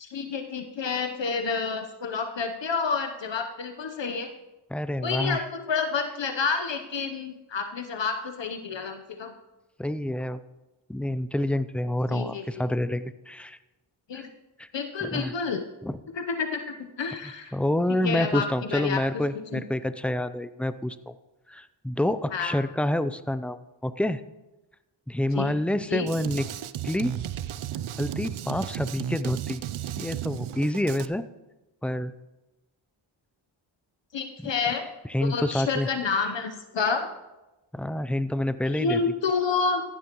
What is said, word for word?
ठीक है ठीक है, फिर अ, उसको लॉक करते हो और जवाब बिल्कुल सही है। अरे वही, वाह। आपको थोड़ा वक्त लगा लेकिन आपने जवाब तो सही दिया कम से कम। सही है। नहीं, इंटेलिजेंट रहे हो रहा जी हूँ जी आपके जी। साथ रह रह के। बिल- बिल्कुल बिल्कुल। और ठीक है, मैं अब पूछता हूँ, आपकी चलो, बारी, आप मेरे को कुछ मेरे पूछिए। को एक अच्छा याद है, मैं पूछता हूँ। दो अक्षर हाँ। का है उसका नाम, ओके। जी हिमालय से जी। वह निकली, हल्दी पाप सभी के धोती। ये तो इजी है वैसे, पर ठीक है, दो हिंट तो साथ अक्षर में। का नाम है उसका। हाँ, हिंट तो मैंने पहले ही दे दी। हिंट तो